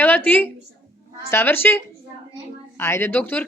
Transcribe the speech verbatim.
Ela ti? Završi? Ajde, doktor.